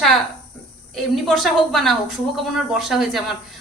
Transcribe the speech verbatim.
এমনি বর্ষা হোক বা না হোক, শুভকামনার বর্ষা হয়েছে আমার